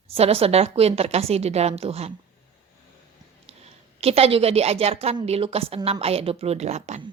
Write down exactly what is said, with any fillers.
Saudara-saudaraku yang terkasih di dalam Tuhan, kita juga diajarkan di Lukas enam ayat dua puluh delapan.